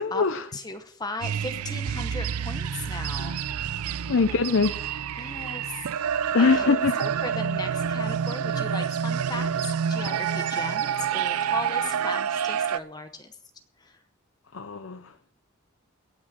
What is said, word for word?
up to five, fifteen hundred points now. My goodness. Yes. So for the next category, would you like fun facts, geography gems, or tallest, fastest, or largest? Oh,